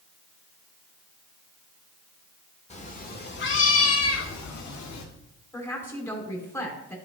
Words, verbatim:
Perhaps you don't reflect that